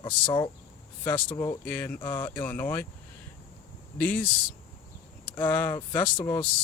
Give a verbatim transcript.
a salt festival in uh, Illinois. These uh, festivals